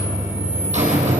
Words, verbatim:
(no speech)